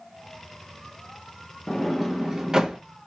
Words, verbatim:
(no speech)